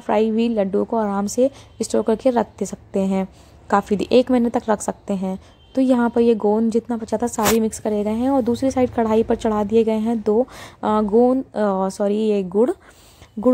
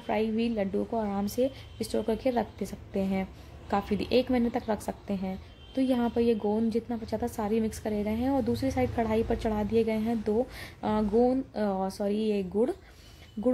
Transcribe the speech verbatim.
Fry हुई लड्डू को आराम से स्टोर करके रख दे सकते हैं, काफ़ी एक महीने तक रख सकते हैं। तो यहाँ पर ये गोंद जितना बचा था सारी मिक्स करे गए हैं और दूसरी साइड कढ़ाई पर चढ़ा दिए गए हैं दो गोंद सॉरी ये गुड़